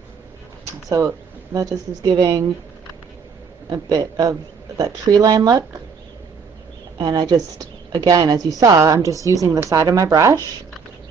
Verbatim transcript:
So that just is giving a bit of that tree line look. And I just, again, as you saw, I'm just using the side of my brush